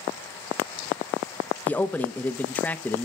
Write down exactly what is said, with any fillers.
The opening, it had been contracted